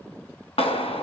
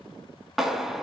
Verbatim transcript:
(no speech)